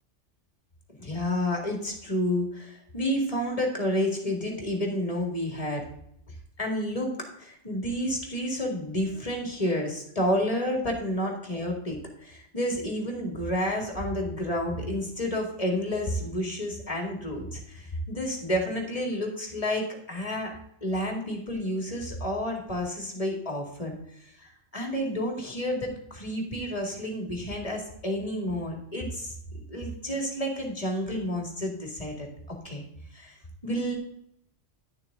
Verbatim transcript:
Yeah, it's true. We found a courage we didn't even know we had. And look, these trees are different here, taller but not chaotic. There's even grass on the ground instead of endless bushes and roots. This definitely looks like a land people uses or passes by often. And I don't hear that creepy rustling behind us anymore. It's it's just like a jungle monster decided. Okay, we'll